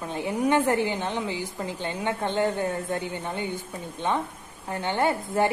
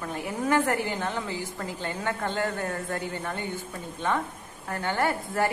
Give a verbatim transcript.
பண்ணலாம். என்ன சரி வேணாலும் நம்ம யூஸ் பண்ணிக்கலாம், என்ன கலர் சரி வேணாலும் யூஸ் பண்ணிக்கலாம். அதனால சரி